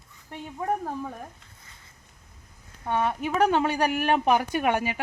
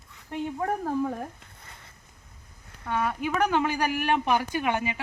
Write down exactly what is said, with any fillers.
അപ്പോൾ ഇവിടെ നമ്മൾ ഇവിടെ നമ്മൾ ഇതെല്ലാം പറിച്ച് കളഞ്ഞിട്ട്